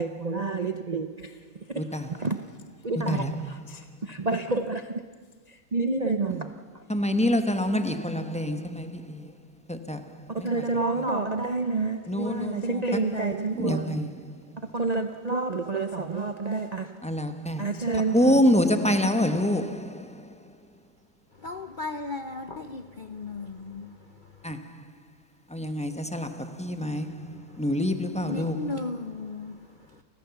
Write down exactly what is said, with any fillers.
โคราชนี่จะมีวิตาวิตาไปโคราชนี่นี่เลยหน่อยทำไมนี่เราจะร้องกันอีกคนละเพลงใช่ไหมพี่ดีเธอจะเธอจะร้องต่อก็ได้นะนู้นฉันเกรงใจฉันกลัวยังไงคนละรอบหรือคนละสองรอบก็ได้อ่ะอ่ะแล้วแต่กุ้งหนูจะไปแล้วเหรอลูกต้องไปแล้วได้อีกเพลงหนึ่งอ่ะเอายังไงจะสลับกับพี่ไหมหนูรีบหรือเปล่าลูก